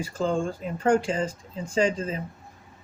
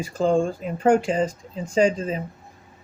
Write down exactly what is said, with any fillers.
his clothes in protest and said to them,